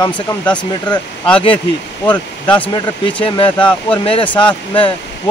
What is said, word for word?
कम से कम दस मीटर आगे थी और दस मीटर पीछे मैं था और मेरे साथ में